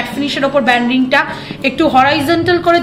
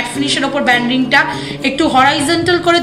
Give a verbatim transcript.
ফিনিশের ওপর ব্যান্ডিংটা একটু হরাইজন্টাল করে